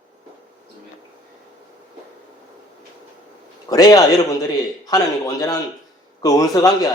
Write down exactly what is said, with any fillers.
그래야 여러분들이 하나님과 온전한 그 원수관계가